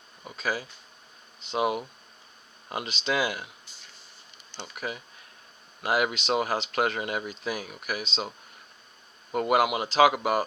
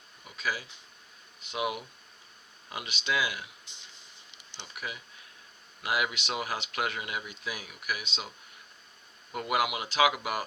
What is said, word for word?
Okay, so understand. Okay, not every soul has pleasure in everything. Okay, so but what I'm going to talk about